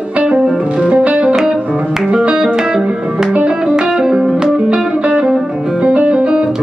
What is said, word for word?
(no speech)